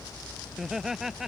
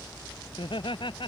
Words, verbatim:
(no speech)